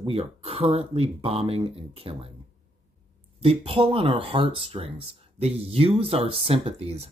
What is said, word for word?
We are currently bombing and killing. They pull on our heartstrings. They use our sympathies